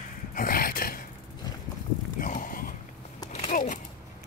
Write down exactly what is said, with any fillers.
All right. No. Oh.